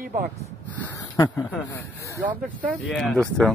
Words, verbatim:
box. You understand? Yeah. Understand.